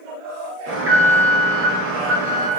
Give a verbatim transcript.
(no speech)